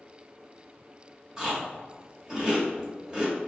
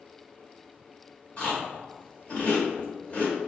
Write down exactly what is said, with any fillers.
(no speech)